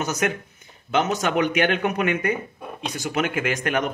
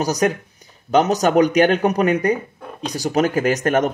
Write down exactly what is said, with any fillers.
a hacer? Vamos a voltear el componente y se supone que de este lado